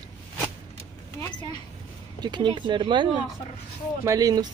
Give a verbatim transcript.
Пикник нормально? Да, хорошо. Малину